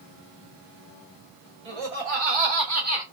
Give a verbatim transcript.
(no speech)